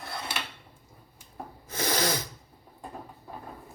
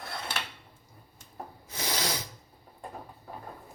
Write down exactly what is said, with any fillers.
(no speech)